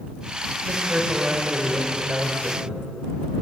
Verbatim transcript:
Just for